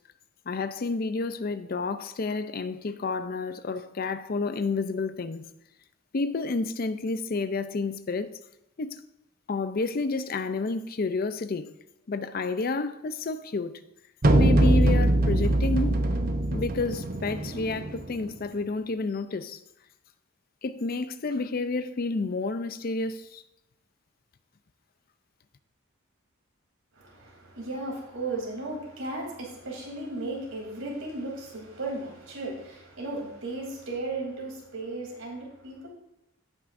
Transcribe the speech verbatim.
I have seen videos where dogs stare at empty corners or cat follow invisible things. People instantly say they are seeing spirits. It's obviously just animal curiosity, but the idea is so cute. Maybe we are projecting because pets react to things that we don't even notice. It makes their behavior feel more mysterious. Yeah, of course. You know, cats especially make everything look supernatural. You know, they stare into space and people